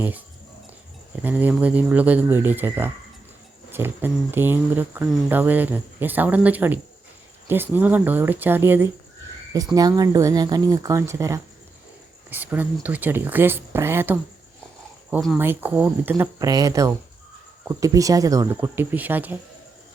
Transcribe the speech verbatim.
ഏതായാലും നമുക്ക് ഇതിനുള്ളൊക്കെ ഇതും വേടി വെച്ചേക്കാം. ചിലപ്പോൾ എന്തെങ്കിലുമൊക്കെ ഉണ്ടാവുകയല്ലോ. യെസ്, അവിടെ എന്തോ ചാടി. യെസ്, നിങ്ങൾ കണ്ടോ എവിടെ ചാടിയത്? യെസ്, ഞാൻ കണ്ടു. ഞാൻ നിങ്ങൾക്ക് കാണിച്ചു തരാം. യെസ്, ഇവിടെ എന്തോ ചാടി. യെസ്, പ്രേതം. ഓ മൈ ഗോഡ്, ഇതെന്താ പ്രേതമോ? കുട്ടി പിശാചതുകൊണ്ട് കുട്ടി പിശാച